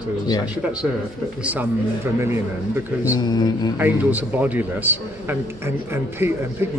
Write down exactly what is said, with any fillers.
Yeah. Actually, that's Earth, but there's some vermilion in because mm-hmm. angels are bodiless, and and and, pe- and pygmies